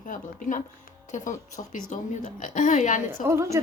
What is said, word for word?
abla bilmem. Telefon çok bizde olmuyor da. Yani çok olunca